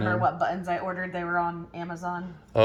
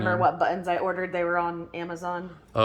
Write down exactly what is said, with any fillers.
Or what buttons I ordered. They were on Amazon.